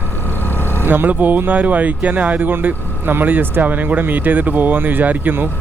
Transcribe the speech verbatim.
നമ്മൾ പോകുന്ന ഒരു വഴിക്ക് തന്നെ ആയതുകൊണ്ട് നമ്മൾ ജസ്റ്റ് അവനെയും കൂടെ മീറ്റ് ചെയ്തിട്ട് പോകുമെന്ന് വിചാരിക്കുന്നു.